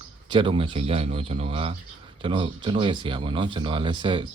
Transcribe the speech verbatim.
ကျက်တော့မဲ့ချိန်ကြရင်တော့ကျွန်တော်ကကျွန်တော်ကျွန်တော်ရဲ့ဆရာပေါ့နော်ကျွန်တော်ကလည်းဆက်